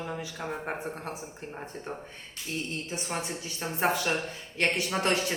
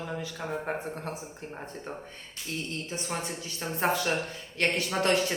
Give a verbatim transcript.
No, mieszkamy w bardzo gorącym klimacie to i, i to słońce gdzieś tam zawsze jakieś ma dojście